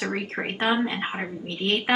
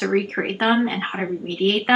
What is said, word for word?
to recreate them and how to remediate them.